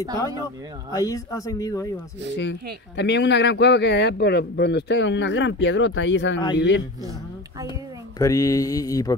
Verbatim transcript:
También, ahí hacen nido ellos así. Sí. Sí. También una gran cueva que allá por, por donde ustedes, una gran piedrota, ahí saben ahí vivir. Ahí viven. Pero y, y, y